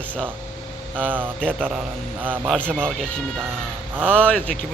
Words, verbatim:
그래서 어, 됐다라는 아, 말씀하고 계십니다. 아, 이제 기분